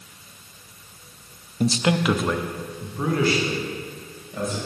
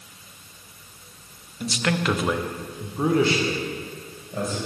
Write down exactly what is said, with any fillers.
Instinctively, brutishly, as